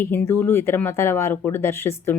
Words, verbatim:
హిందువులు ఇతర మతాల వారు కూడా దర్శిస్తుంటారు.